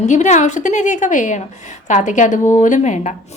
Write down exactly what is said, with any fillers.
എങ്കിൽ പിന്നെ ആവശ്യത്തിന് അരിയൊക്കെ വേണം. താത്തയ്ക്ക് അതുപോലും വേണ്ട.